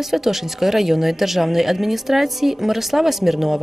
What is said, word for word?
Святошинської районної державної адміністрації Мирослава Смірнова.